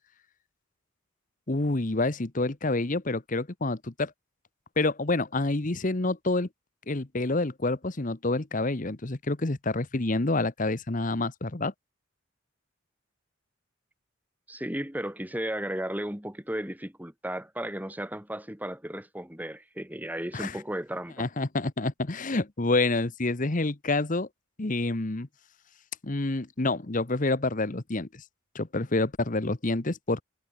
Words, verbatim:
Uy, iba a decir todo el cabello, pero creo que cuando tú te... Pero bueno, ahí dice no todo el, el pelo del cuerpo, sino todo el cabello. Entonces creo que se está refiriendo a la cabeza nada más, ¿verdad? Sí, pero quise agregarle un poquito de dificultad para que no sea tan fácil para ti responder. Y ahí hice un poco de trampa. Bueno, si ese es el caso, em, mm, no, yo prefiero perder los dientes. Yo prefiero perder los dientes